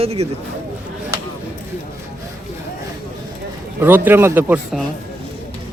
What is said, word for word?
রোদ্রের মধ্যে পড়ছে না।